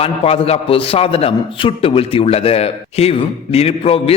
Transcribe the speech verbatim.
வான் பாதுகாப்பு சாதனம் சுட்டு வீழ்த்தியுள்ளது. ஹிவ்